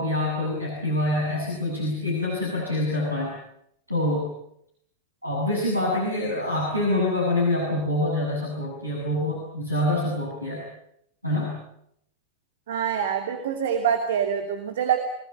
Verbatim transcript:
या कोई एक्टिवा या ऐसी कोई चीज़ एकदम से परचेज़ कर पाएँ। तो ऑब्वियस सी बात है कि आपके मम्मी-पापा ने भी आपको बहुत ज़्यादा सपोर्ट किया, बहुत ज़्यादा सपोर्ट किया है। है ना? हाँ यार, बिल्कुल सही बात कह रहे हो तुम। मुझे लग